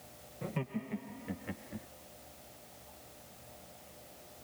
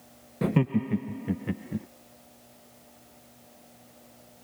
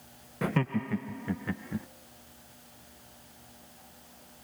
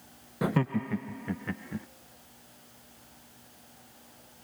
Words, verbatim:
(no speech)